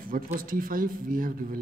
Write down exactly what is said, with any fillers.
What was T five? We have developed